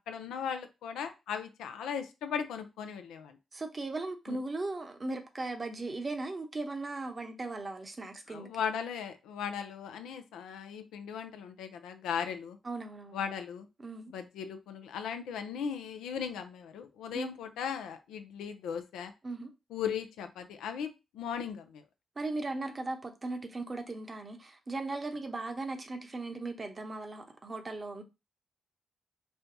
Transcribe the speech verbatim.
అక్కడున్న వాళ్ళకి కూడా అవి చాలా ఇష్టపడి కొనుక్కొని వెళ్ళేవాళ్ళు. సో, కేవలం హ్మ్. పునుగులు, మిరపకాయ బజ్జీ ఇవేనా? ఇంకేమన్నా వంటేవాళ్ళా వాళ్ళు స్నాక్స్ ఆహ్, కిందకి? వడలే వడలు అని స ఈ పిండి వంటలుంటాయి కదా! గారెలు, అవునవునవును. వడలు, హ్మ్. బజ్జీలు, పునుగులు అలాంటివన్నీ ఈవినింగ్ అమ్మేవారు. హ్మ్. ఉదయం పూట ఇడ్లీ, దోస, హుహు. పూరి, చపాతీ అవి మార్నింగ్ అమ్మేవారు. మరి మీరన్నారు కదా! పొద్దున్న టిఫిన్ కూడా తింటా అని. జనరల్‌గా మీకు బాగా నచ్చిన టిఫిన్ ఏంటి మీ పెద్దమ్మ వాళ్ళ హోటల్‌లో?